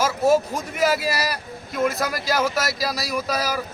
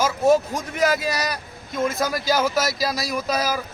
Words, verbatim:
और वो खुद भी आ गया है कि उड़ीसा में क्या होता है क्या नहीं होता है और